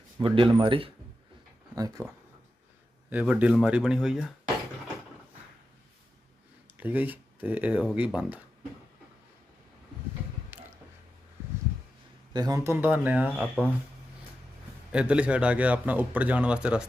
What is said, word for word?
ਵੱਡੀ ਅਲਮਾਰੀ ਦੇਖੋ, ਇਹ ਵੱਡੀ ਅਲਮਾਰੀ ਬਣੀ ਹੋਈ ਆ, ਠੀਕ ਹੈ ਜੀ। ਤੇ ਇਹ ਹੋ ਗਈ ਬੰਦ। ਤੇ ਹੁਣ ਤੁਹਾਨੂੰ ਦੱਸਦੇ ਆ ਆਪਾਂ ਇਧਰਲੀ ਸਾਈਡ ਆ ਗਿਆ ਆਪਣਾ ਉੱਪਰ ਜਾਣ ਵਾਸਤੇ ਰਸਤਾ।